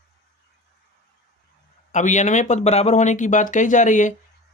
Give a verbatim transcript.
अब n वें पद बराबर होने की बात कही जा रही है,